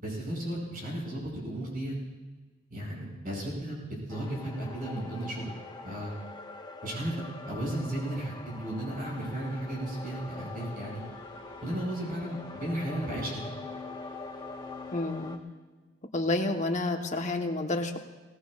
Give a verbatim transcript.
بس في نفس الوقت مش عارف أضبّط الأمور ديّة، يعني أسباب كده بتظهر لي فجأة كده من ضمن شغلي، فمش عارف أوازن إزاي بين الحاجتين دول، إن أنا أعمل فعلًا حاجة نفسي فيها كأهداف يعني، وإن أنا أوازن فعلًا بين الحياة اللي باعيشها. إمم. والله هو أنا بصراحة يعني مقدّرة شعورك.